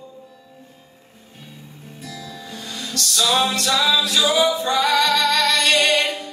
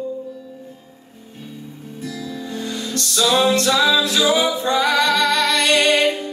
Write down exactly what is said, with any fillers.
Sometimes your pride